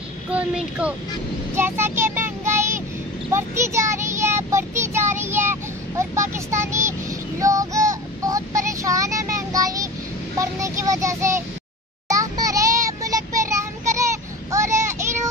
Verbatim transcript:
Government को। जैसा कि महंगाई बढ़ती जा रही है बढ़ती जा रही है और पाकिस्तानी लोग बहुत परेशान है महंगाई बढ़ने की वजह से। हमारे मुल्क पे रहम करे और इन